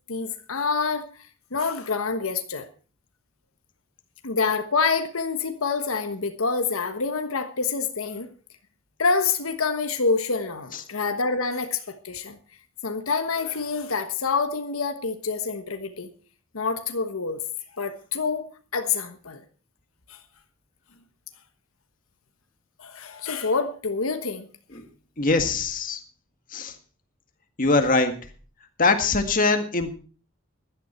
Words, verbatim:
These are not grand gestures. They are quiet principles, and because everyone practices them, trust become a social norm rather than expectation. Sometimes I feel that South India teaches integrity not through rules but through example. So, what do you think? Yes, you are right. That's such an